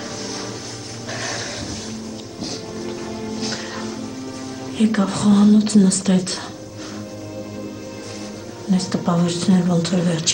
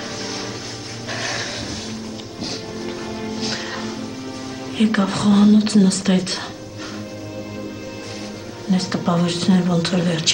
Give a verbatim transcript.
Եկավ խոհանոց նստեց։ Նեստը պավերջներ ոնց որ վերջ